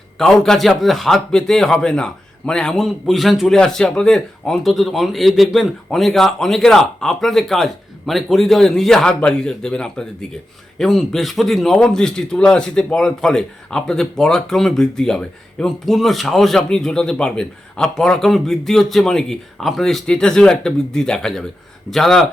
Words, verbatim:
কারোর কাছে আপনাদের হাত পেতে হবে না, মানে এমন পজিশান চলে আসছে আপনাদের। অন্তত এই দেখবেন অনেক অনেকেরা আপনাদের কাজ মানে করিয়ে দেওয়া নিজে হাত বাড়িয়ে দেবেন আপনাদের দিকে। এবং বৃহস্পতির নবম দৃষ্টি তুলা রাশিতে পড়ার ফলে আপনাদের পরাক্রমে বৃদ্ধি হবে এবং পূর্ণ সাহস আপনি জোটাতে পারবেন। আর পরাক্রমে বৃদ্ধি হচ্ছে মানে কি, আপনাদের স্টেটাসেও একটা বৃদ্ধি দেখা যাবে। যারা